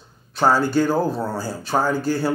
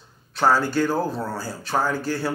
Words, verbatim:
trying to get over on him, trying to get him